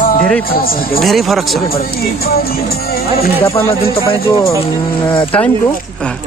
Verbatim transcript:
धेरै फरक छ धेरै फरक छ जापानमा जुन तपाईको टाइमको